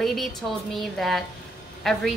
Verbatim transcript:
lady told me that every